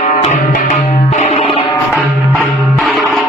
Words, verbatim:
(no speech)